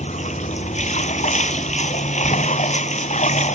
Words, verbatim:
(no speech)